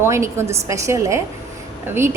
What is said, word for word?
இன்றைக்கி கொஞ்சம் ஸ்பெஷலு வீட்டு